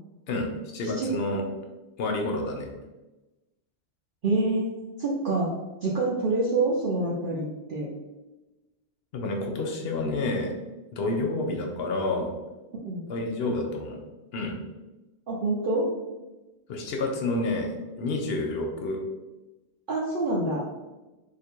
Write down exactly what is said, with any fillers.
うん。しちがつの終わり頃だね。そっか。時間取れそうそのあたりって。なんかね、今年はね、土曜日だからうん。大丈夫だと思う。うん。あ、本当？しちがつのね、にじゅうろく、あ、そうなんだ。